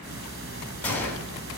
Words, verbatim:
(no speech)